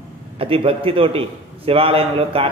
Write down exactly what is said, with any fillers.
అతి భక్తితోటి శివాలయంలో